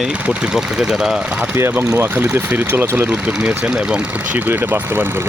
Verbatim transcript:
কর্তৃপক্ষকে যারা হাতিয়া এবং নোয়াখালীতে ফেরি চলাচলের উদ্যোগ নিয়েছেন এবং খুব শীঘ্রই এটা বাস্তবায়ন করবে।